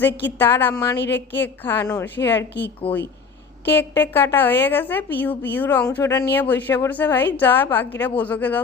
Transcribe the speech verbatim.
যে কি তারা মানিরে কেক খাওয়ানো সে আর কি কই। কেক টেক কাটা হয়ে গেছে, পিহু পিহুর অংশটা নিয়ে বসে পড়ছে। ভাই যা বাকিরা বোঝোকে যাও।